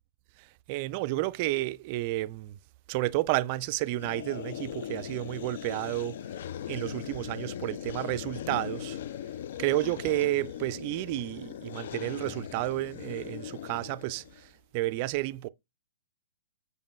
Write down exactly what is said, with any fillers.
Eh, no, yo creo que eh, sobre todo para el Manchester United, un equipo que ha sido muy golpeado en los últimos años por el tema resultados, creo yo que pues ir y, y mantener el resultado en, eh, en su casa pues debería ser importante